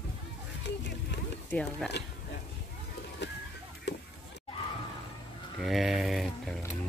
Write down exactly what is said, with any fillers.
掉了。Oke, dalam